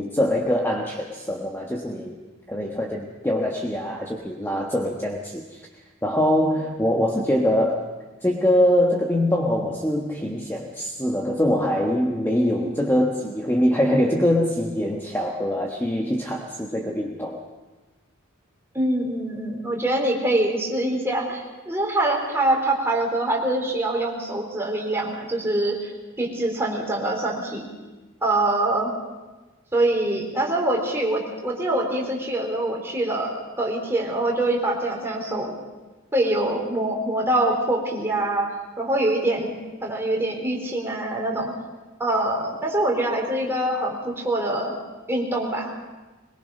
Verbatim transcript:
设在一个安全绳的嘛，就是你可能你突然间掉下去啊，它就可以拉着你这样子。然后我我是觉得这个这个运动哦，我是挺想试的，可是我还没有这个机会，你还还有这个机缘巧合啊，去去尝试这个运动。嗯嗯嗯，我觉得你可以试一下，就是他他他爬的时候，他就是需要用手指的力量嘛，就是去支撑你整个身体。呃，所以但是我去，我我记得我第一次去的时候，我去了隔一天，然后就会发现好像手会有磨磨到破皮呀、然后有一点可能有一点淤青啊那种。呃，但是我觉得还是一个很不错的运动吧。